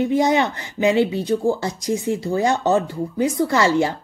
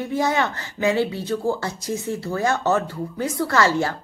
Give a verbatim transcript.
भी आया, मैंने बीजों को अच्छे से धोया और धूप में सुखा लिया।